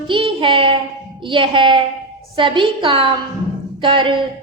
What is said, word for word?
की है, यह सभी काम कर